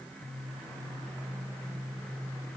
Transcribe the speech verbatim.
(no speech)